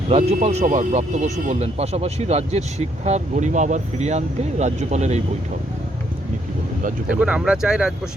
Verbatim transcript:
রাজ্যপাল সভার ব্রাত্য বসু বললেন, পাশাপাশি রাজ্যের শিক্ষার গরিমা আবার ফিরিয়ে আনতে রাজ্যপালের এই বৈঠক। আপনি কি বলবেন? রাজ্যপাল, দেখুন আমরা চাই রাজ্য